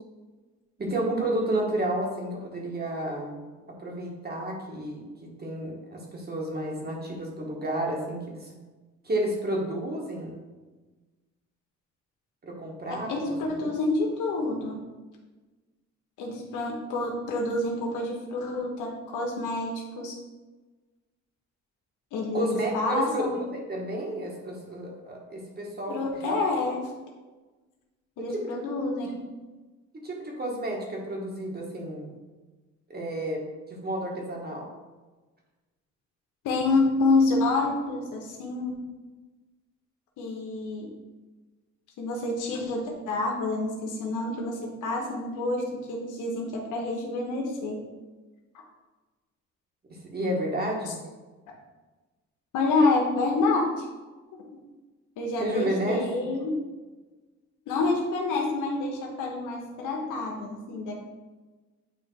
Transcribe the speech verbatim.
E tem algum produto natural, assim, que eu poderia aproveitar, que, que tem as pessoas mais nativas do lugar, assim, que eles, que eles produzem para comprar, É, para eles consumir? produzem de tudo. Eles pro- po- produzem polpa de fruta, cosméticos. Eles Cosmético eles passam. produzem também? Esse, esse pessoal pro- É, realmente. Que eles tipo de, produzem. que tipo de cosmético é produzido assim, é, de modo artesanal? Tem uns óleos, assim, que, que você tira da árvore, eu não esqueci o nome, que você passa no rosto, que eles dizem que é para rejuvenescer. E é verdade? Olha, é verdade. Eu já Rejuvenesce? testei. Não rejuvenesce, mas deixa a pele mais hidratada, assim,